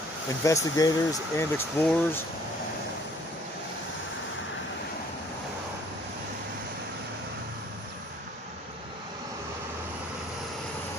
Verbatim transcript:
investigators and explorers.